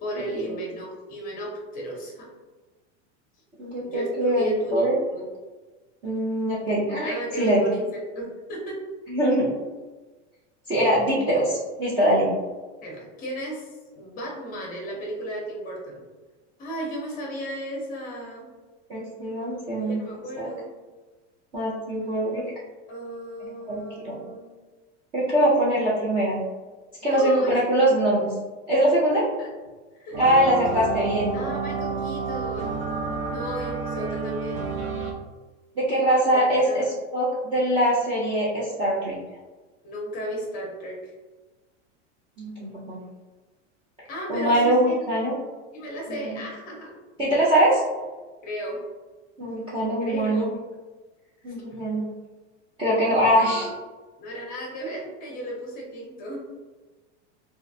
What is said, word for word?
por el himeno- Himenópteros. Yo Yo creo que estudié hay por el... turismo, mm, ok, nada que ver con silencio. insectos. Sí, era dípteros. Listo, dale. Eva, ¿quién es Batman en la película de Tim Burton? Ay, yo me sabía esa. Perciban, Ay, ya no me Isaac, acuerdo. Matthew Broderick, Nicole Ah, Kidman. Creo que voy a poner la primera. Es que no soy muy buena ay, con los nombres. ¿Es la segunda? Ah, la acertaste bien. ah, Michael Keaton. No, yo puse otra también. ¿De qué raza es Verdad. Spock de la serie Star Trek? Nunca vi Star Trek. No, tampoco. Ah, pero sí, Humano, sí, vulcano. sí me la sé. Mm. Ah, ¿Sí te la sabes? creo, Vulcano, humano, creo. antiliano. Creo que no. Ash. No, no era nada que ver. Yo le puse Clinton.